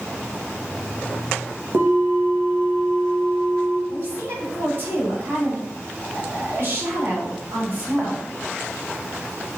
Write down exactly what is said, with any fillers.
We've seen it before too, a kind of uh, a shadow on snow.